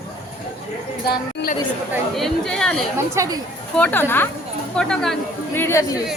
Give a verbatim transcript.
దానిలో తీసుకుంటా. ఏం చేయాలి? మంచిది ఫోటోనా? ఫోటో కానీ వీడియో